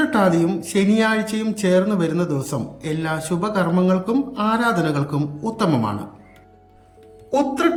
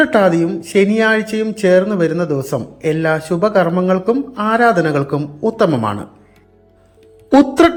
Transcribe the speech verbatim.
ഉത്രട്ടാതിയും ശനിയാഴ്ചയും ചേർന്ന് വരുന്ന ദിവസം എല്ലാ ശുഭകർമ്മങ്ങൾക്കും ആരാധനകൾക്കും ഉത്തമമാണ്. ഉത്ര